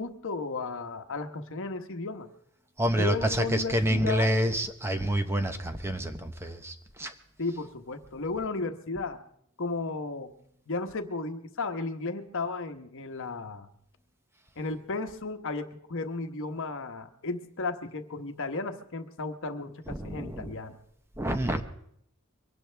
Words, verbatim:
gusto a, a las canciones en ese idioma. Hombre, lo que pasa que es que en inglés hay muy buenas canciones, entonces... Sí, por supuesto. Luego en la universidad, como ya no se podía, ¿sabes? El inglés estaba en, en la... En el pensum había que escoger un idioma extra, así que escogí italiano, así que empecé a buscar muchas canciones en italiano. Mm.